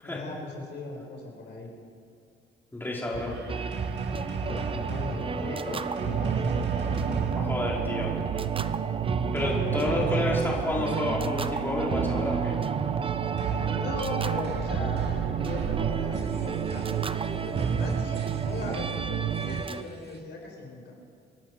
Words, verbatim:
Ajá, pues así una cosa por ahí. Risa, bro. Joder, tío. Pero todos los colegas están jugando juegos tipo Overwatch ahora, ¿o qué? No, pero, o sea, yo juego casi, casi, casi juega en la universidad casi nunca.